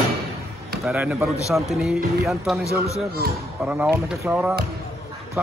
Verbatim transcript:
Það rennur bara út í sandin í, í endan eins og þú sér og bara náum ekki að klára